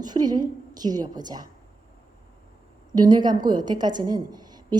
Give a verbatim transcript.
소리를 기울여 보자. 눈을 감고 여태까지는